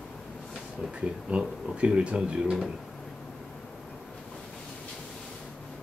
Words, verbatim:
Okay. Oh, okay, return zero.